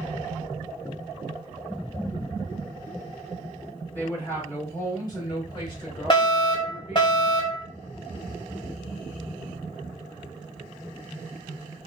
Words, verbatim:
They would have no homes and no place to go. It would be